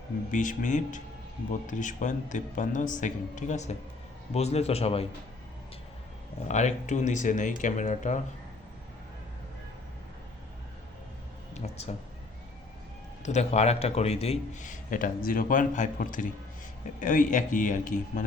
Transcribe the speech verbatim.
বিশ মিনিট বত্রিশ পয়েন্ট তেপ্পান্ন সেকেন্ড। ঠিক আছে, বুঝলে তো সবাই? আরেকটু নিচে নেই ক্যামেরাটা। আচ্ছা, তো দেখো আর একটা করেই দিই, এটা zero point five four three, ওই একই আর কি, মানে